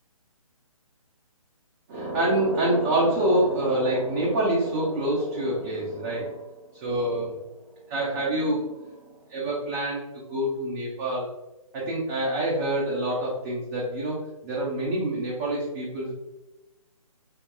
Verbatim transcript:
and and also uh, like Nepal is so close to your place, right? So have, have you ever planned to go to Nepal? I think I, I heard a lot of things that, you know, there are many Nepalese people.